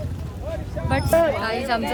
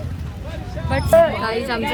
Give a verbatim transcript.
but guys आमचं